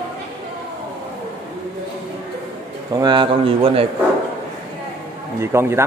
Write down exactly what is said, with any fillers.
Con con gì quên này, gì con gì đó.